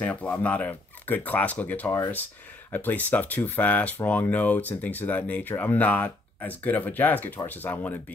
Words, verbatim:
example, I'm not a good classical guitarist. I play stuff too fast, wrong notes and things of that nature. I'm not as good of a jazz guitarist as I want to be.